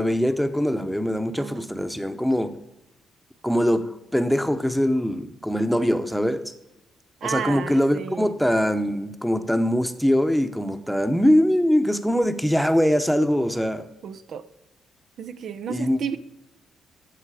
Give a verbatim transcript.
veía y todavía cuando la veo me da mucha frustración, como, como lo pendejo que es el, como el novio, ¿sabes? O sea, como que Ah, lo veo sí. como tan, como tan mustio y como tan, que es como de que ya, güey, haz algo, o sea, Justo. Dice que no seas y tibio.